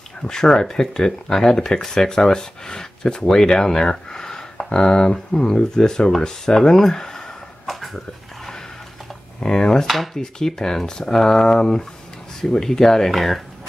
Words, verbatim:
I'm sure I picked it. I had to pick six. I was, it's way down there. Um, move this over to seven. And let's dump these key pins. Um, let's see what he got in here.